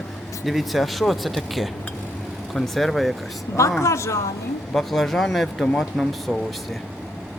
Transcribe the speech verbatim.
Дивіться, а що це таке? Консерва якась. Баклажани. А, баклажани в томатному соусі.